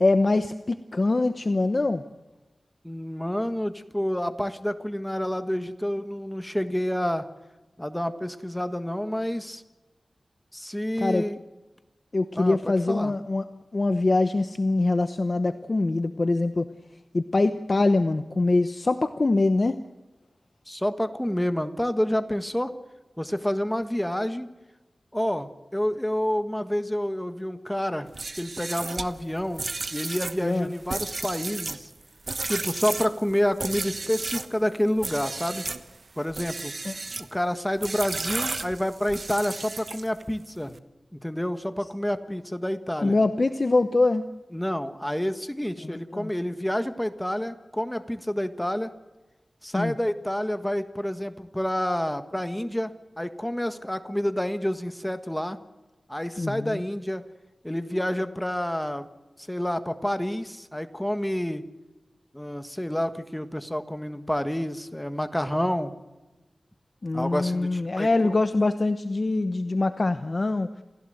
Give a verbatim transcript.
é mais picante, não é não? Mano, tipo, a parte da culinária lá do Egito eu não, não cheguei a, a dar uma pesquisada não, mas Cara, se... eu, eu Ah, queria pode fazer falar. uma, uma, uma viagem assim relacionada à comida, por exemplo, ir pra Itália, mano, comer só pra comer, né? Só pra comer, mano. Tá doido? Já pensou? Você fazer uma viagem. Ó, eu, eu uma vez eu, eu vi um cara que ele pegava um avião e ele ia viajando em Ah, vários países, tipo, só pra comer a comida específica daquele lugar, sabe? Por exemplo, o cara sai do Brasil, aí vai pra Itália só pra comer a pizza, entendeu? Só pra comer a pizza da Itália. comeu a pizza e voltou, é? Não, aí é o seguinte, ele come, ele viaja pra Itália, come a pizza da Itália, sai da Itália, vai, por exemplo, para para a Índia, aí come as- a comida da Índia, os insetos lá, aí sai da Índia, ele viaja para, sei lá, para Paris, aí come, ah, sei lá o que que o pessoal come no Paris, é, macarrão, algo assim do Hum, tipo, aí é, ele co- gosta bastante de, de, de macarrão.